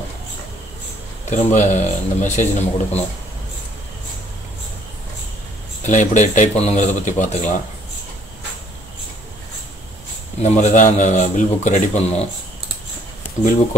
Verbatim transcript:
திரும்ப இந்த மெசேஜ் நம்ம கொடுக்கணும். எல்லாம் எப்படி டைப் பண்ணுங்கிறத பற்றி பார்த்துக்கலாம். இந்த மாதிரி தான் அந்த பில் புக் ரெடி பண்ணணும். Bill book